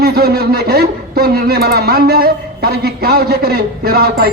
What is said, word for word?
मी जो निर्णय घेईन तो निर्णय मला मान्य आहे, कारण की गाव जे करेल ते राव काय